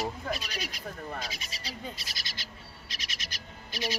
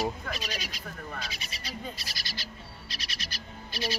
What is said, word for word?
You've got to dig for the land, like this. And then